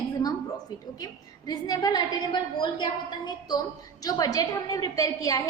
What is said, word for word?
Maximum profit. Okay, reasonable attainable गोल क्या होता है, तो जो बजट हमने प्रिपेयर किया है